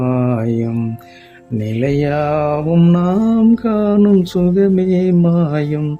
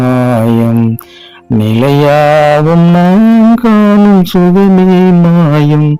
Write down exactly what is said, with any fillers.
மாயம் நிலையாவும் நாம் காணும் சுகமே மாயம்